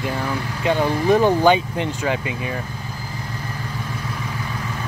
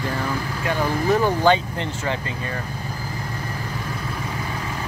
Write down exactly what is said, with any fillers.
down. Got a little light pinstriping here.